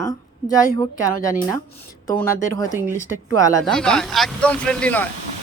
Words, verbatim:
যাই হোক কেন জানি না, তো ওনাদের হয়তো ইংলিশটা একটু আলাদা, একদম ফ্রেন্ডলি নয়।